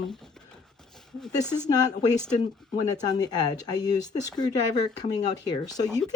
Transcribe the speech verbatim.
This is not wasted when it's on the edge. I use the screwdriver coming out here. So you can